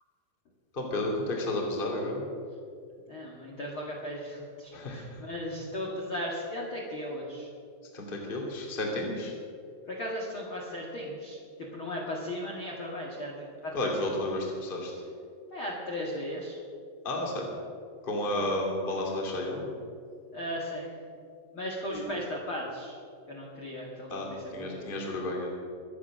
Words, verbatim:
Então, Pedro, quanto é que estás a pesar agora? É, não entras logo a pés juntos. Mas estou a pesar setenta quilos. setenta quilos? Certinhos? Por acaso acho que são quase certinhos. Tipo, não é para cima nem é para baixo. É tipo, Qual é que foi a última vez que tu pesaste? é há três dias. Ah, sério? Com a balança da cheia? Ah, sim. Mas com os pés tapados. Eu não queria que ele me Ah, visse a tinhas, tinhas cabeça. vergonha.